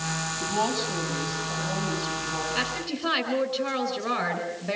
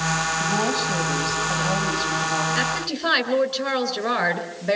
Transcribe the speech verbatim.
Voiceovers have always required. At fifty-five, Lord Charles Gerard